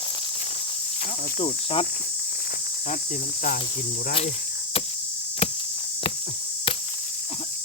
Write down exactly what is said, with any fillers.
เอาตูดซัดซัดที่มันตายกินบ่ได้